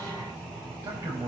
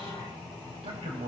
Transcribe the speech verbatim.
Doctor